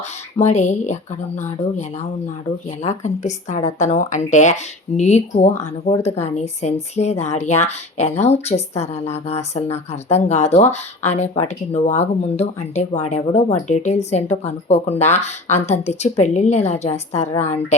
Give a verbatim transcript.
మరి ఎక్కడున్నాడు, ఎలా ఉన్నాడు, ఎలా కనిపిస్తాడు అతను అంటే నీకు అనకూడదు కానీ సెన్స్ లేదు ఆర్య, ఎలా వచ్చేస్తారు అలాగా, అసలు నాకు అర్థం కాదు అనేపాటికి నువ్వు ఆగు ముందు అంటే వాడెవడో వాడి డీటెయిల్స్ ఏంటో కనుక్కోకుండా అంతంతిచ్చి పెళ్ళిళ్ళు ఎలా చేస్తారా అంటే